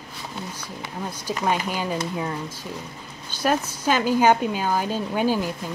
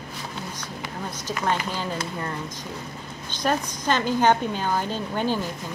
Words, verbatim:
Let's see. I'm going to stick my hand in here and see. She sent me Happy Mail. I didn't win anything.